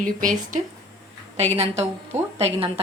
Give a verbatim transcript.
ఉల్లి పేస్ట్, తగినంత ఉప్పు, తగినంత